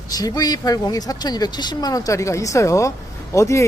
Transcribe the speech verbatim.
지브이 팔십이 사천이백칠십만 원짜리가 있어요. 어디에